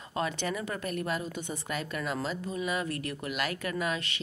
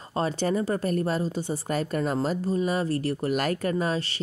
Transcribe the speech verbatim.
और चैनल पर पहली बार हो तो सब्सक्राइब करना मत भूलना, वीडियो को लाइक करना,